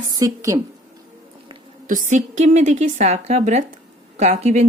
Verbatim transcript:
सिक्किम। तो सिक्किम में देखिए सा का व्रत का की व्यंजन